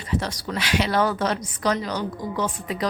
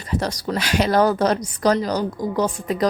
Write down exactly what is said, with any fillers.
ka, tapos kunahin ako, tapos kon, ugos sa tigaw